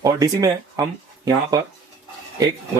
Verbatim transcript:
और डीसी में हम यहाँ पर एक